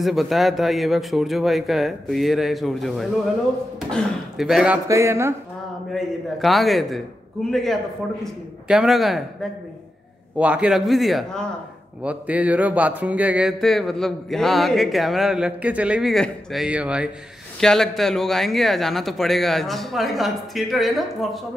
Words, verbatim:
जैसे बताया था ये बैग सूरजो भाई का है, तो ये रहे सूरजो भाई। Hello hello. ये बैग आपका ही है ना? हाँ मेरा ये बैग। कहाँ गए थे? घूमने गया था, फोटो खींचने। कैमरा कहाँ है? बैग में। वो आके रख भी दिया? हाँ। बहुत तेज हो रहे हो। बाथरूम क्या गए थे, मतलब यहाँ आके कैमरा रख के चले भी गए। सही है भाई। क्या लगता है लोग आएंगे? आज आना तो पड़ेगा। आज तो पड़ेगा, थिएटर है ना, वर्कशॉप।